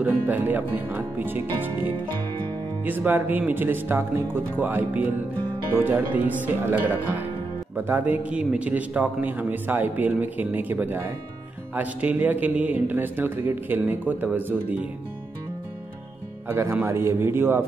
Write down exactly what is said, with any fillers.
तुरंत पहले अपने हाथ पीछे खींच लिए थे। इस बार भी मिचेल स्टार्क ने खुद को आईपीएल दो हज़ार तेईस से अलग रखा है। बता दें कि मिचेल स्टार्क ने हमेशा आईपीएल में खेलने के बजाय ऑस्ट्रेलिया के लिए इंटरनेशनल क्रिकेट खेलने को तवज्जो दी है। अगर हमारी ये वीडियो आप